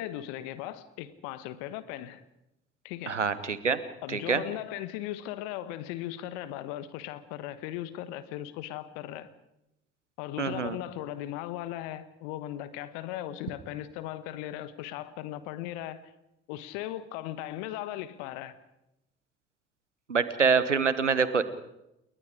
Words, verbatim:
दूसरे के पास एक पाँच रुपए का पेन है, ठीक है। हाँ ठीक है अब ठीक जो है बंदा पेंसिल यूज कर रहा है वो पेंसिल यूज कर रहा है, बार बार उसको शार्प कर रहा है, फिर यूज कर रहा है, फिर उसको शार्प कर रहा है। और हम्म दूसरा बंदा हम्म थोड़ा दिमाग वाला है, वो बंदा क्या कर रहा है, वो सीधा पेन इस्तेमाल कर ले रहा है, उसको शार्प करना पड़ नहीं रहा है, उससे वो कम टाइम में ज्यादा लिख पा रहा है। बट फिर मैं तुम्हें देखो